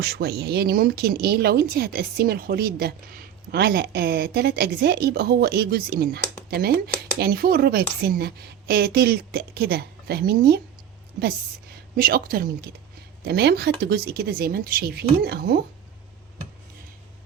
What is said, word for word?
شويه. يعني ممكن ايه لو انت هتقسمي الخليط ده على آه تلات اجزاء يبقى هو ايه جزء منها. تمام، يعني فوق الربع بسنه، آه تلت كده، فاهميني؟ بس مش اكتر من كده. تمام، خدت جزء كده زي ما انتوا شايفين اهو.